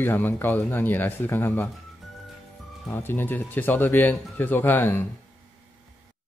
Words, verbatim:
率还蛮高的，那你也来试试看看吧。好，今天介介绍这边，谢谢收看。